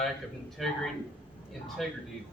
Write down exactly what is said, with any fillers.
lack of integrity, integrity